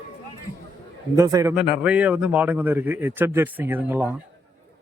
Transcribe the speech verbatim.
இந்த சைடு வந்து நிறைய வந்து மாடுங்க வந்து இருக்குது. ஹெச்எப் ஜெர்சிங்க இதுங்கெல்லாம்.